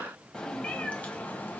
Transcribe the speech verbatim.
(no speech)